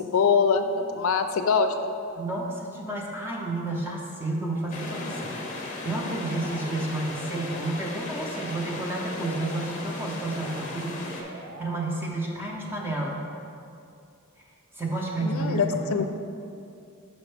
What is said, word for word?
cebola, tomate, você gosta? Nossa, demais. Ai, menina, já sei o que eu vou fazer pra você. Eu aprendi esses dias uma receita, não pergunta a você, vou decorar depois, mas hoje eu não posso contar pra você. Era uma receita de carne de panela. Você gosta de carne de panela? Hum, deve ser